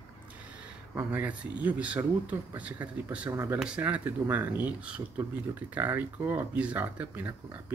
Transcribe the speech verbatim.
Oh, ragazzi, io vi saluto, cercate di passare una bella serata e domani sotto il video che carico avvisate appena, appena